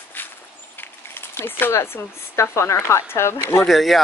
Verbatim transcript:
We still got some stuff on our hot tub. Look at it, yeah.